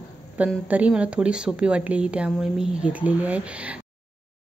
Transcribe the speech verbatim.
पण तरी मला थोडी सोपी वाटली त्यामुळे मी ही घेतलेली आहे.